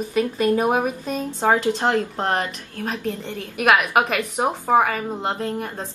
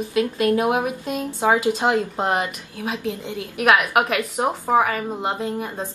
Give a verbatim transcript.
think they know everything. Sorry to tell you, but you might be an idiot. You guys, okay, so far I'm loving this